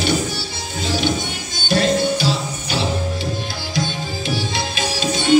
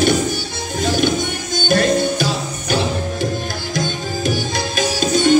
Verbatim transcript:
(no speech)